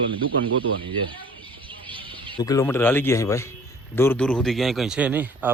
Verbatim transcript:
દુકાન ગોતવાની છે. દો કિલોમીટર હાલી ગયા ભાઈ, દૂર દૂર સુધી ક્યાંય કંઈ છે નહીં. આ